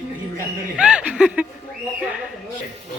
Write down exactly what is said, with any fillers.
กินกันเลย